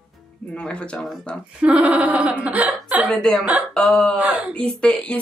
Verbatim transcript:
Nu mai facem asta. Um, să vedem. Uh, este, este